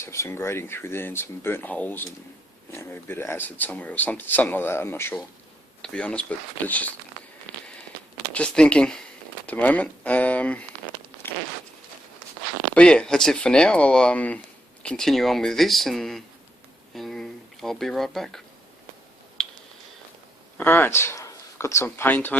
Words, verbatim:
Have some grading through there and some burnt holes and you know, maybe a bit of acid somewhere or something, something like that. I'm not sure, to be honest, but it's just just thinking at the moment. Um, but yeah, that's it for now. I'll um, continue on with this and and I'll be right back. Alright, got some paint on